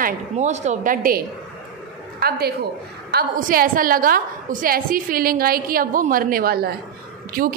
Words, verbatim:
And most of the day. अब देखो, अब उसे ऐसा लगा, उसे ऐसी फीलिंग आई कि अब वो मरने वाला है, क्योंकि